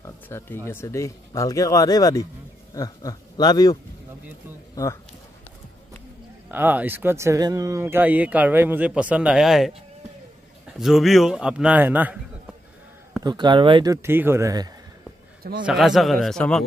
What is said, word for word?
আচ্ছা ঠিক আছে দেই ভালকে কোৱা দেই বাদি love you love you to हाँ स्क्वाड सेवन का ये कार्रवाई मुझे पसंद आया है जो भी हो अपना है ना तो कार्रवाई तो ठीक हो रहा है सकासा कर रहा है समझ